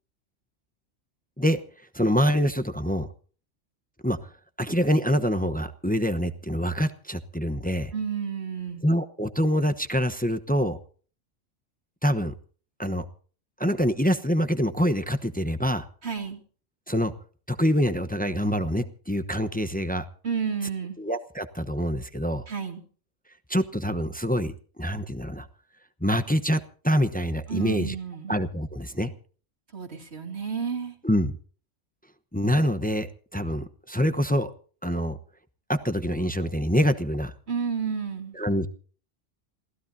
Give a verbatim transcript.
で、その周りの人とかも、ま、明らかにあなたの方が上だよねっていうの分かっちゃってるんうーで、ん。そのお友達からすると、多分、あの、あなたにイラストで負けても声で勝ててれば、はい。その得意分野でお互い頑張ろうねっていう関係性がうー続ん。きやすかったと思うんですけど、はい。ちょっと多分すごい、なんて言うんだろうな、負けちゃったみたいなうイメージがん。あると思うんですね。そうですよね。うん。なので、多分それこそ、あの、会った時の印象みたいにネガティブなうん。感